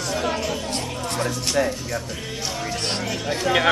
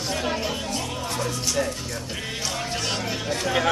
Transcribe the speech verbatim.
What does it say? You have to...